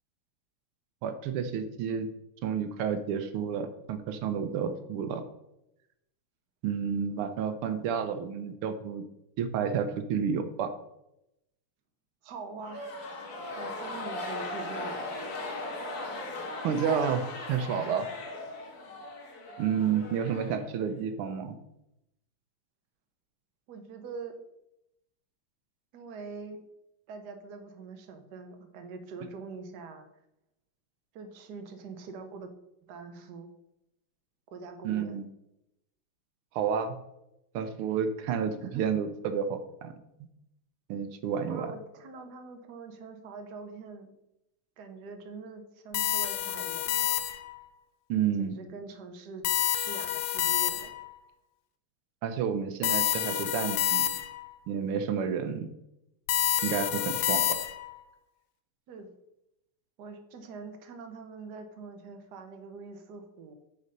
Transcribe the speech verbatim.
哇，这个学期终于快要结束了，上课上的我都要吐了。嗯，马上要放假了，我们要不计划一下出去旅游吧？好啊，我非常想出假。放假太爽了。嗯，你有什么想去的地方吗？我觉得，因为大家都在不同的省份嘛，感觉折中一下，就去之前提到过的班夫国家公园。嗯，好啊，班夫看了图片都特别好看，可以去玩一哇，玩。我看到他们朋友圈发的照片，感觉真的像世外桃源一样，简嗯，直跟城市是两个世界的感觉。而且我们现在去还是淡季，也没什么人，应该会很爽吧？是我之前看到他们在朋友圈发那个路易斯湖，